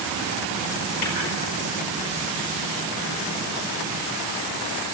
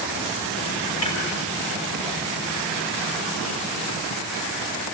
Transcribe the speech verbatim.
(no speech)